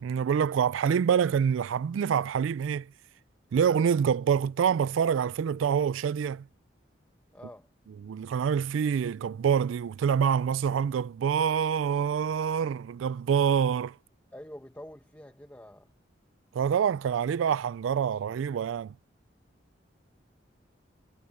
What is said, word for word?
انا بقول لك وعبد الحليم بقى، انا كان اللي حببني في عبد الحليم ايه؟ ليه اغنيه جبار، كنت طبعا بتفرج على الفيلم بتاعه هو وشاديه، اه. واللي كان عامل فيه جبار دي، وطلع بقى على المسرح وقال جبار جبار. ايوه بيطول فيها كده. فطبعا كان عليه بقى حنجره رهيبه يعني.